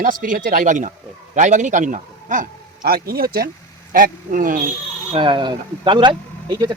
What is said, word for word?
এনার স্ত্রী হচ্ছে রায়বাগিনা, রায়বাগিনী কামিনা, হ্যাঁ। আর ইনি হচ্ছেন এক কালু রায়, এই হচ্ছে